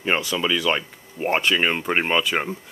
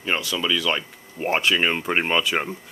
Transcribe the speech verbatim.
you know, somebody's like watching him pretty much, and